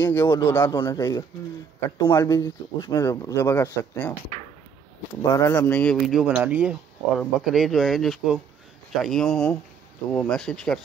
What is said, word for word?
कि वो दो दांत होने चाहिए। कट्टू माल भी उसमें ज़बह कर सकते हैं। तो बहरहाल हमने ये वीडियो बना ली है और बकरे जो है जिसको चाहिए हो तो वो मैसेज कर